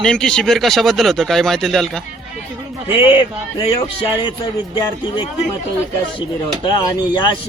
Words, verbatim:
नेमकी शिबिर कशाबद्दल होतं, काय माहिती द्याल का? हे प्रयोगशाळेचं विद्यार्थी व्यक्तिमत्व विकास शिबिर होतं आणि या